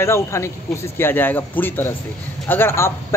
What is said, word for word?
फ़ायदा उठाने की कोशिश किया जाएगा पूरी तरह से। अगर आप